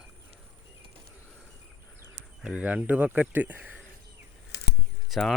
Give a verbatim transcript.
രണ്ട് ബക്കറ്റ് ചാണകം